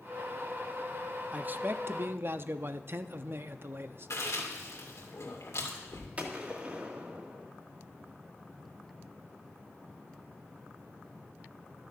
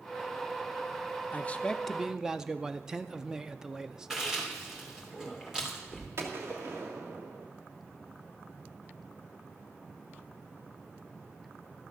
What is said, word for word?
I expect to be in Glasgow by the tenth of May at the latest.